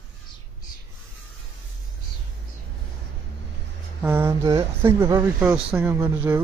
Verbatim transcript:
And uh, I think the very first thing I'm going to do